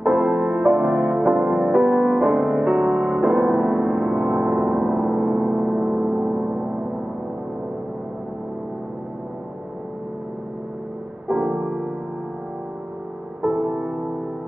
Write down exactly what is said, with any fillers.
(no speech)